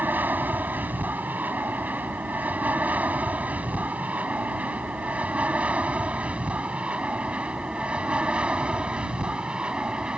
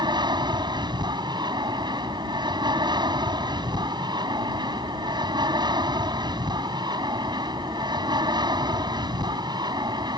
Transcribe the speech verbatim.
(no speech)